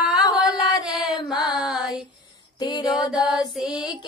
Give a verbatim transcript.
होला रे माई त्रियोदशी